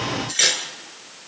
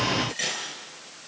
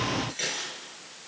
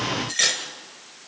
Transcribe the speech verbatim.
(no speech)